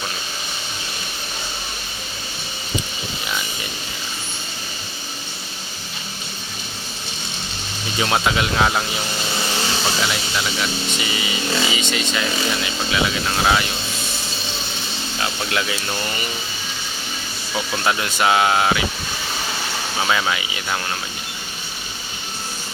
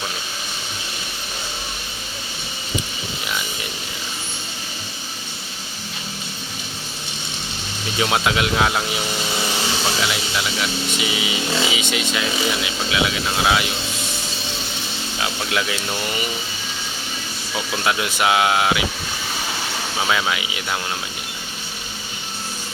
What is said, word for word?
Yan, ganyan. Medyo matagal nga lang yung pag-align talaga. Kasi isa-isa ito yan eh, paglalagay ng rayos. Paglagay nung pupunta doon sa rip. Mamaya makikita mo naman yan.